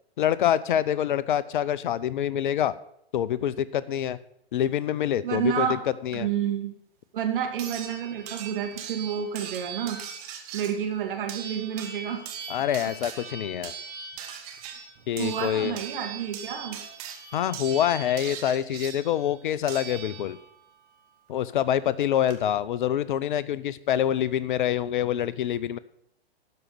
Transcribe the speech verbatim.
लड़का अच्छा है, देखो लड़का अच्छा अगर शादी में भी मिलेगा तो भी कुछ दिक्कत नहीं है, लिव इन में मिले तो भी वरना कोई दिक्कत नहीं है। हम्म वरना एक वरना अगर लड़का बुरा है तो फिर वो कर देगा ना, लड़की को गला काट के फ्रिज में रख देगा। अरे ऐसा कुछ नहीं है कि हुआ था कोई। भाई, आदमी है क्या? हाँ हुआ है ये सारी चीजें, देखो वो केस अलग है बिल्कुल। वो उसका भाई पति लॉयल था, वो जरूरी थोड़ी ना है कि उनकी पहले वो लिव इन में रहे होंगे, वो लड़की लिव इन में।